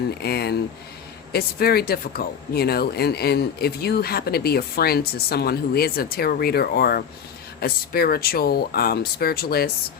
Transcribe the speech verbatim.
and it's very difficult, you know, and, and if you happen to be a friend to someone who is a tarot reader or a spiritual um, spiritualist,